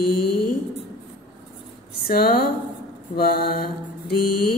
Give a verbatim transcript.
सवारी